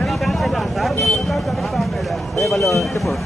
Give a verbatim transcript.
Ayo, balon. Ito po.